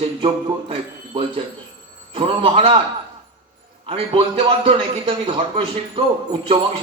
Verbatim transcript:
যোগ্য, তাই বলছেন শুনুন মহারাজ, আমি বলতে বাধ্য নেই, কিন্তু আমি ধর্মসিদ্ধ উচ্চ বংশ